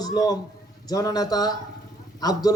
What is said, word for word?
জননেতা আব্দুল